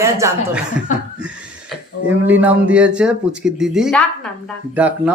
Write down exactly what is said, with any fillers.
জানতো না। এমলি নাম দিয়েছে পুচকির দিদি, ডাক নাম ডাক নাম